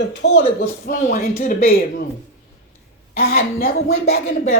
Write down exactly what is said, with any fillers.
The toilet was flowing into the bedroom. I had never went back in the bedroom.